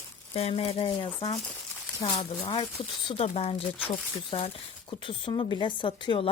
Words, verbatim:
B M R yazan kağıdı var. Kutusu da bence çok güzel. Kutusunu bile satıyorlar.